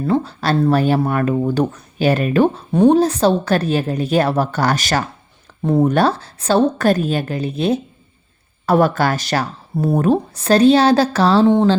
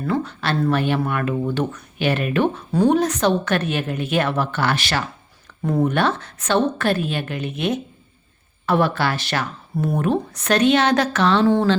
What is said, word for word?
ನ್ನು ಅನ್ವಯ ಮಾಡುವುದು. ಎರಡು, ಮೂಲ ಸೌಕರ್ಯಗಳಿಗೆ ಅವಕಾಶ. ಮೂಲ ಸೌಕರ್ಯಗಳಿಗೆ ಅವಕಾಶ. ಮೂರು, ಸರಿಯಾದ ಕಾನೂನನ್ನು